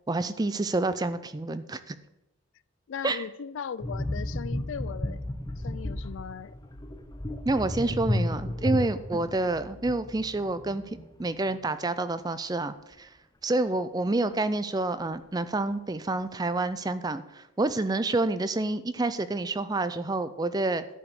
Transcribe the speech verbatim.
我还是第一次收到这样的评论。那你听到我的声音，对我的声音有什么？那我先说明啊，因为我的，因为我平时我跟每个人打交道的方式啊，所以我我没有概念说，呃，南方、北方、台湾、香港，我只能说你的声音一开始跟你说话的时候，我的